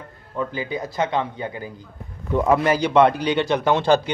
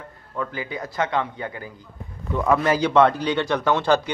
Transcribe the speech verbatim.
और प्लेटें अच्छा काम किया करेंगी। तो अब मैं ये बाल्टी लेकर चलता हूँ छत के